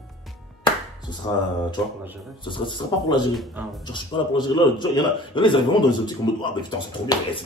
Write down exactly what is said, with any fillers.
Ce sera, tu vois, pour l'Algérie. Ce sera, ce sera pas pour l'Algérie. Ah, ouais. Genre, je suis pas là pour l'Algérie. Là, il y en a, il y en a, ils arrivent vraiment dans les optiques en mode, ah, ben putain, c'est trop bien.